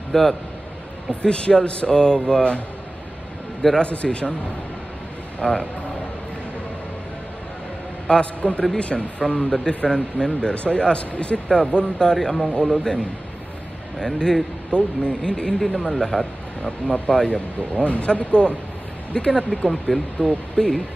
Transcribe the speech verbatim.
the officials of uh, their association uh, ask contribution from the different members. So I asked, is it uh, voluntary among all of them? And he told me, hindi, hindi naman lahat uh, mapayag doon. Sabi ko, they cannot be compelled to pay